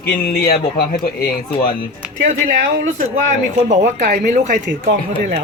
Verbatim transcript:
กินเลียบวกพลังให้ตัวเองส่วนเที่ยวที่แล้วรู้สึกว่ามีคนบอกว่าไกลไม่รู้ใครถือกล้องเท่าที่แล้ว